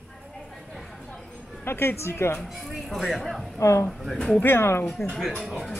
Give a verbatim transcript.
它可以几个？都可以啊。哦，五片好了，五片。五片好。